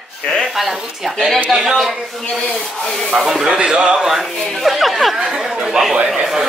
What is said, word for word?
¿Qué? Para la angustia. ¿Quieres? Va con glúteo y todo, loco, ¿eh? Qué guapo, ¿eh?